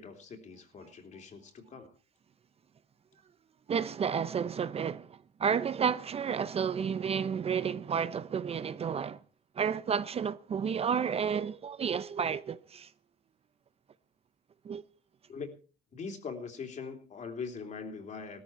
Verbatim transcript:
of cities for generations to come. That's the essence of it. Architecture as a living, breathing part of community life, a reflection of who we are and who we aspire to be. Ma- These conversations always remind me why I